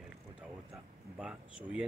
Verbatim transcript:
El gota a gota va subiendo.